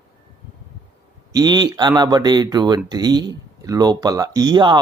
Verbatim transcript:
ఈ అనబడేటువంటి లోపల ఈ